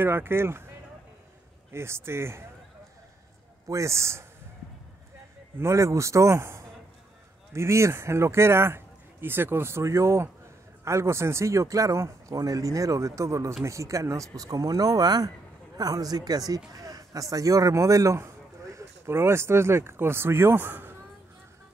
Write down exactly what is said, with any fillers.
Pero aquel, este, pues, no le gustó vivir en lo que era y se construyó algo sencillo, claro, con el dinero de todos los mexicanos, pues como no va, ahora sí que así, hasta yo remodelo, pero esto es lo que construyó